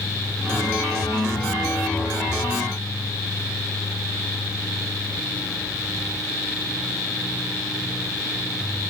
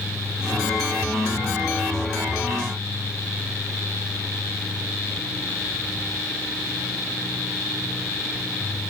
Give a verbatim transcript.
(no speech)